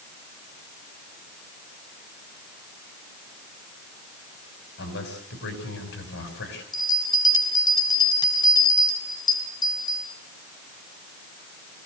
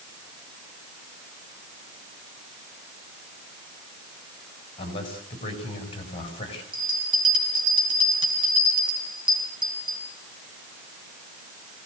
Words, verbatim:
unless the breaking out of uh, fresh.